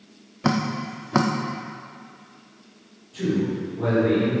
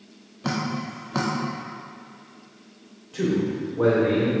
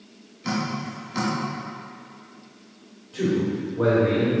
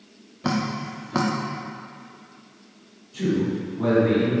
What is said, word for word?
two. Well-being